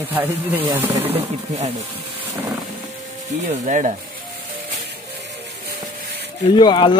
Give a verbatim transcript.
खाली भी नहीं है कितने आड़े की हो जाड़ा यो